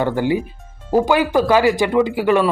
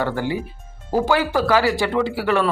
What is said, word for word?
ಉಪಯುಕ್ತ ಕಾರ್ಯ ಚಟುವಟಿಕೆಗಳನ್ನು